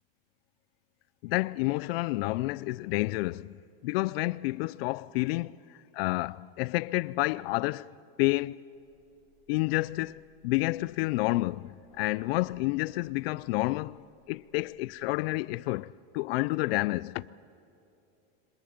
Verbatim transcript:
That emotional numbness is dangerous because when people stop feeling uh, affected by others' pain, injustice begins to feel normal. And once injustice becomes normal, it takes extraordinary effort to undo the damage.